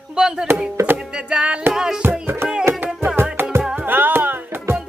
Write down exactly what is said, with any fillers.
বন্ধুর বিচ্ছেদ জ্বালা সইতে পারি না।